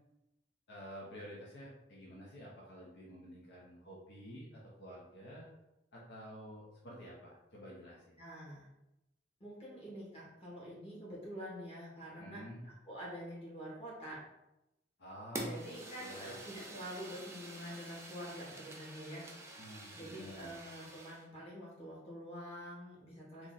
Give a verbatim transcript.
Eee, prioritasnya kayak gimana sih? Apakah lebih mementingkan hobi atau keluarga atau seperti apa? Coba jelasin. Nah, mungkin ini Kak, kalau ini kebetulan ya, karena Mhm. aku adanya di luar kota. Ah, Jadi kan oke. tidak selalu bersinggungan dengan keluarga sebenarnya ya. Mmm, Jadi, bener. eee, cuman paling waktu-waktu luang bisa telepon